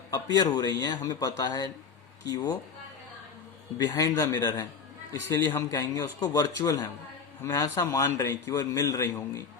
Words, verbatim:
Appear हो रही हैं, हमें पता है कि वो बिहाइंड द मिरर है, इसीलिए हम कहेंगे उसको वर्चुअल है, हमें ऐसा मान रहे हैं कि वो मिल रही होंगी।